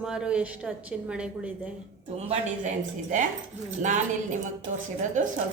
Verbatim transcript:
ಸುಮಾರು ಎಷ್ಟು ಅಚ್ಚಿನ ಮಣೆಗಳಿದೆ, ತುಂಬ ಡಿಸೈನ್ಸ್ ಇದೆ. ನಾನಿಲ್ಲಿ ನಿಮಗೆ ತೋರಿಸಿರೋದು ಸ್ವಲ್ಪ